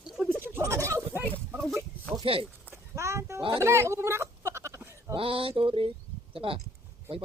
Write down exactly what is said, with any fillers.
Okay. One, two, One, three. Upo muna ako. One, two, three. Isa pa.